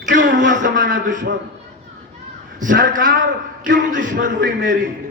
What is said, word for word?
क्यों हुआ जमाना दुश्मन? सरकार क्यों दुश्मन हुई मेरी?